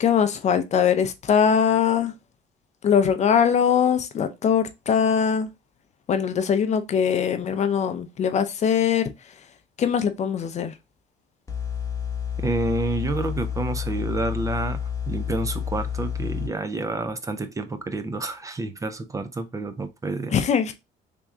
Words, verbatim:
¿Qué más falta? A ver, está los regalos, la torta, bueno, el desayuno que mi hermano le va a hacer. ¿Qué más le podemos hacer? Eh, yo creo que podemos ayudarla limpiando su cuarto, que ya lleva bastante tiempo queriendo limpiar su cuarto, pero no puede.